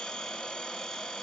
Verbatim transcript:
(no speech)